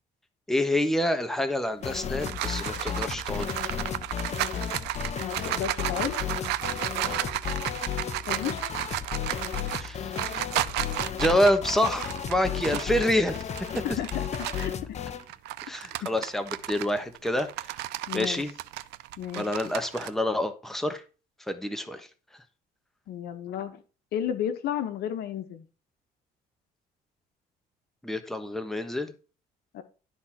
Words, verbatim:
إيه هي الحاجة اللي عندها أسنان بس ما بتقدرش تعض؟ تقدر تعض؟ طيور؟ جواب صح، معك ألفين ريال. خلاص يا عم، اتنين واحد كده ماشي. ماشي. وأنا لن أسمح إن أنا أخسر، فاديني سؤال. يلا، ايه اللي بيطلع من غير ما ينزل؟ بيطلع من غير ما ينزل؟